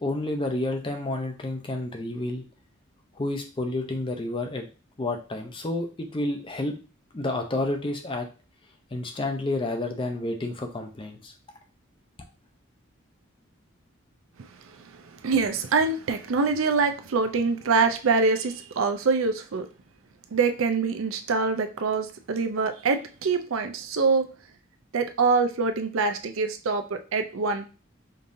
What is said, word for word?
Only the real time monitoring can reveal who is polluting the river at what time. So it will help the authorities act instantly rather than waiting for complaints. Yes, and technology like floating trash barriers is also useful. They can be installed across river at key points so that all floating plastic is stopped at one.